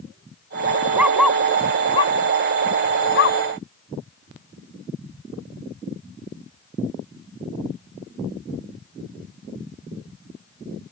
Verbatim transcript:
(no speech)